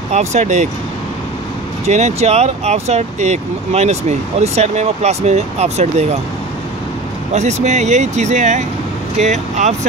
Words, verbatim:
Of side एक, चेनें चार, of side एक माइनस में, और इस साइड में वो प्लस में ऑफ साइड देगा। बस इसमें यही चीज़ें हैं कि ऑफ